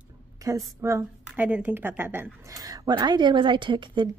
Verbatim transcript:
because, well, I didn't think about that then. What I did was I took the